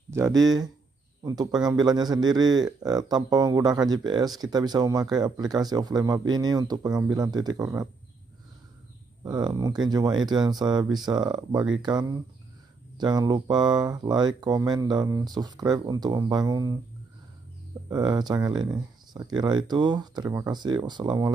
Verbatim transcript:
Jadi untuk pengambilannya sendiri eh, tanpa menggunakan G P S, kita bisa memakai aplikasi offline map ini untuk pengambilan titik koordinat. eh, Mungkin cuma itu yang saya bisa bagikan. Jangan lupa like, komen, dan subscribe untuk membangun eh, channel ini. Saya kira itu. Terima kasih. Wassalamualaikum.